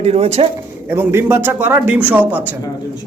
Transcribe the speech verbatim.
রয়েছে এবং ডিম বাচ্চা করা ডিম সহ পাচ্ছেন।